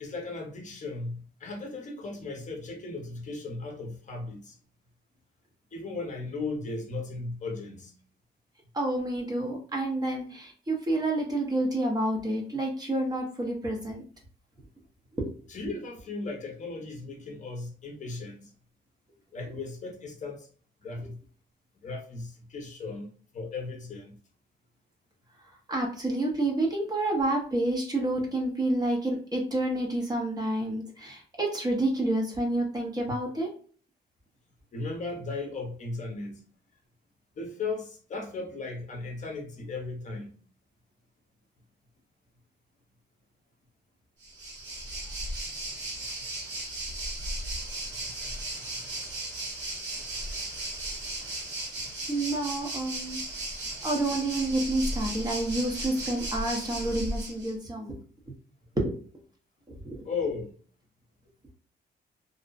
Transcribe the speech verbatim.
It's like an addiction. I have definitely caught myself checking notification out of habit, even when I know there's nothing urgent. Oh, me too. And then you feel a little guilty about it, like you're not fully present. Do you ever feel like technology is making us impatient? Like we expect instant graphic gratification for everything? Absolutely. Waiting for a web page to load can feel like an eternity sometimes. It's ridiculous when you think about it. Remember dial-up internet? They felt that felt like an eternity every time. No, um, oh, don't even get me started. I used to spend hours downloading a single song. Oh,